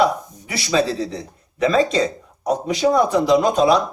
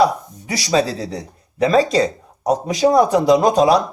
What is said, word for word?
düşmedi dedi. Demek ki altmışın altında not alan